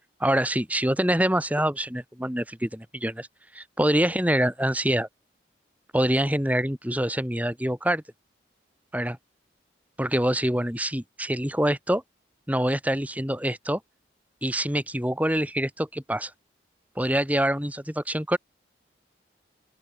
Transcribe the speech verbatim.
Ahora sí, si vos tenés demasiadas opciones como en Netflix y tenés millones, podría generar ansiedad, podrían generar incluso ese miedo a equivocarte, ¿verdad? Porque vos decís, bueno, y si, si elijo esto, no voy a estar eligiendo esto, y si me equivoco al elegir esto, ¿qué pasa? Podría llevar a una insatisfacción